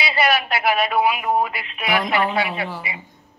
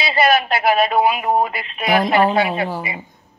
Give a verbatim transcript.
చేశారంట కదా, don't do this అని చెప్పి.